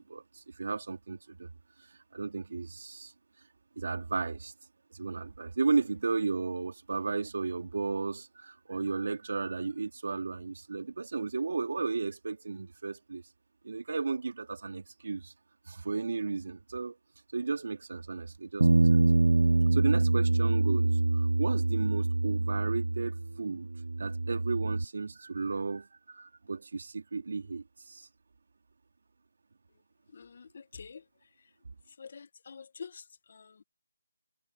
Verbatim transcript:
But if you have something to do, I don't think it's it's advised. It's even advised. Even if you tell your supervisor, your boss, or your lecturer that you ate swallow and you slept, the person will say, "What, were- what were you expecting in the first place?" You know, you can't even give that as an excuse for any reason. So, so it just makes sense. Honestly, it just makes sense. So the next question goes: what's the most overrated food that everyone seems to love, but you secretly hate? Mm, okay. For that, I would just um